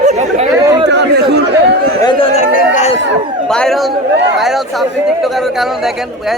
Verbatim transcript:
viral viral something টিকটকারের কারণে দেখেন